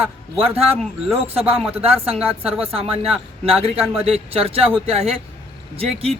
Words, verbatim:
वर्धा लोकसभा मतदारसंघात सर्वसामान्य नागरिकांमध्ये चर्चा होते आहे, जे की